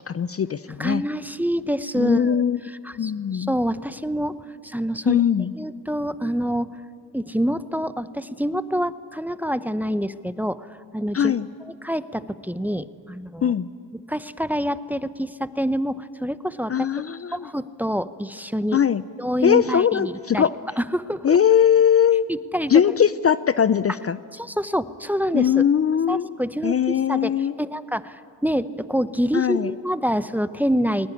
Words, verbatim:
悲しいですね。悲しいです。うーん。そう、私も、あの、それでうん。言うと、あの、地元私地元は神奈川じゃないんですけど、あの、地元はい。に帰った時に、あの、うん。昔からやってる喫茶店でも、それこそあ私の祖父あ。と一緒にはい。病院え、そうなんだ、帰りに行っすご。たりとかええ。行ったりとか純喫茶って感じですか？あ、そうそうそう、そうなんうです。まさしーん。く純喫茶で、ええ。で、なんか、ね、こうギリギリはい。まだその店内